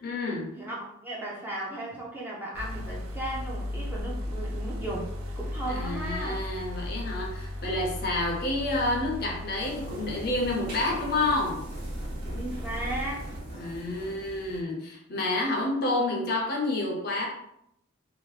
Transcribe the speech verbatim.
Thì đó, nghĩa là bà xào thêm, sau khi nào bà ăn thì bà chan thêm một ít vào nước nước dùng cũng thơm. À, vậy hả? Vậy là xào cái uh, nước cặt đấy cũng để riêng ra một bát đúng không? Và uhm, mà hả, tôm mình cho có nhiều quá